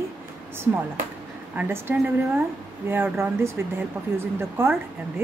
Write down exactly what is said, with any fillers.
smaller. Understand everyone? We have drawn this with the help of using the chord and this